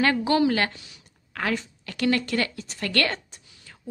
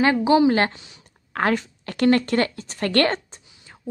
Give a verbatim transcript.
جملة عارف اكنك كده اتفاجئت